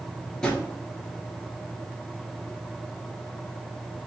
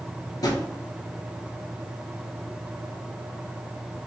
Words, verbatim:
(no speech)